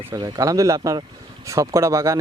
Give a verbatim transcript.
আলহামদুলিল্লাহ আপনার সবকটা বাগান